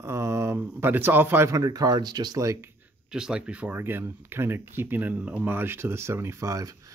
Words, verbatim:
Um, but it's all five hundred cards, just like just like before. Again, kind of keeping an homage to the seventy-five.